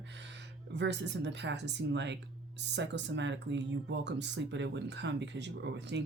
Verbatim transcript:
Versus in the past, it seemed like psychosomatically you welcomed sleep, but it wouldn't come because you were overthinking.